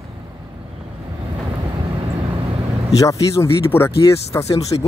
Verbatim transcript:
Já fiz um vídeo por aqui, esse está sendo o segundo